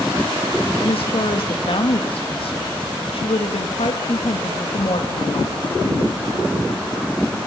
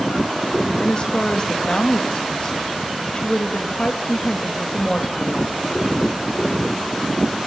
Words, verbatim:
And as far as the family was concerned, she would have been quite contented with the Mortimer life.